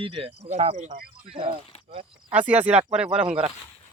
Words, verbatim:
আসি আসি রাখ পরে পরে ফোন করা